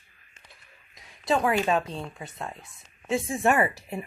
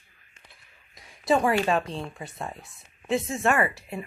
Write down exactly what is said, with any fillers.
Don't worry about being precise. This is art, and